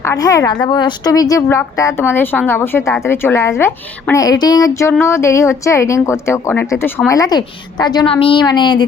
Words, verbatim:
আর হ্যাঁ, রাধা অষ্টমীর যে ব্লগটা তোমাদের সঙ্গে অবশ্যই তাড়াতাড়ি চলে আসবে। মানে এডিটিংয়ের জন্য দেরি হচ্ছে, এডিটিং করতেও অনেকটা তো সময় লাগে, তার জন্য আমি মানে